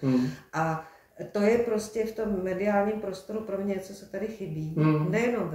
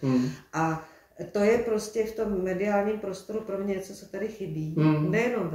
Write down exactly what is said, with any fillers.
Hmm. A to je prostě v tom mediálním prostoru pro mě něco, co tady chybí. Hmm. Nejenom